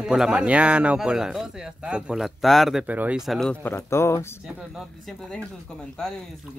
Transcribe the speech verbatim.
por la mañana o por la, o por la tarde, pero ahí saludos para todos. Siempre, no, siempre dejen sus comentarios y sus